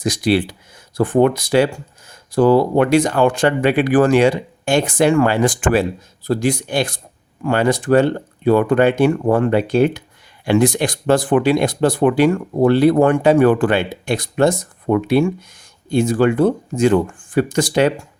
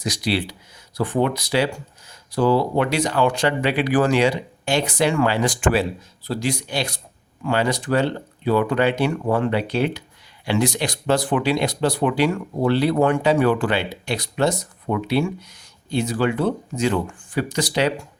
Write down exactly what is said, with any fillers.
sixty-eight. So fourth step, so what is outside bracket given here? X and minus twelve. So this x minus twelve you have to write in one bracket, and this x plus fourteen, x plus fourteen only one time you have to write. X plus fourteen is equal to zero. Fifth step,